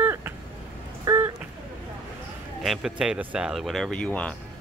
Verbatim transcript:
And potato salad, whatever you want.